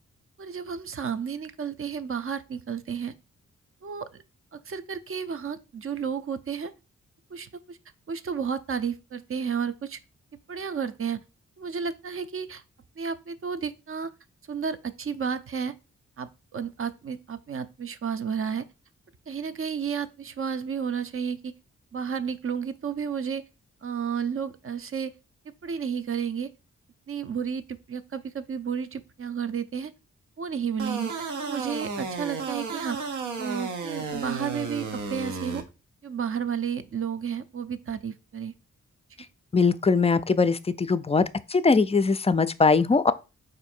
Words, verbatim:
और जब हम सामने निकलते हैं, बाहर निकलते हैं, तो अक्सर करके वहाँ जो लोग होते हैं, कुछ ना कुछ कुछ तो बहुत तारीफ़ करते हैं और कुछ टिप्पणियाँ करते हैं। तो मुझे लगता है कि अपने आप में तो दिखना सुंदर अच्छी बात है। आप अन आत्म आप में आत्मविश्वास भरा है। बट कहीं न कहीं ये आत्मविश्वास भी होना चाहिए कि बाहर निकलूँगी तो भी मुझे अ, लोग ऐसे टिप्पणी नहीं करेंगे। इतनी बुरी टिप्पणियाँ, कभी-कभी बुरी टिप्पणियाँ कर देते हैं, वो नहीं मिलेंगी। तो मुझे अच्छा लगता है कि हाँ, अ, बाहर में भी कपड़े ऐसे हों जो बाहर वाले लोग हैं वो भी तारीफ़ करें। जी। बिल्कुल, मैं आपकी परिस्थिति को बहुत अच्छी तरीके से समझ पाई हूँ।